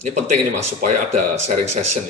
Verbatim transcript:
Ini penting ini Mas, supaya ada sharing session